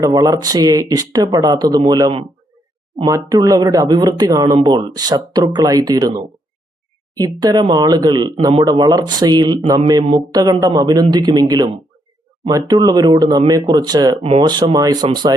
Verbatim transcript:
വളർച്ചയെ ഇഷ്ടപ്പെടാത്തത് മൂലം മറ്റുള്ളവരുടെ അഭിവൃദ്ധി കാണുമ്പോൾ ശത്രുക്കളായി തീരുന്നു. ഇത്തരം ആളുകൾ നമ്മുടെ വളർച്ചയിൽ നമ്മെ മുക്തകണ്ഠം അഭിനന്ദിക്കുമെങ്കിലും മറ്റുള്ളവരോട് നമ്മെക്കുറിച്ച് മോശമായി സംസാരിക്കും.